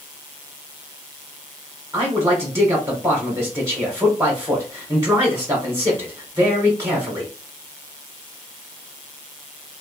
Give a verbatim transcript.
I would like to dig up the bottom of this ditch here, foot by foot, and dry the stuff and sift it very carefully.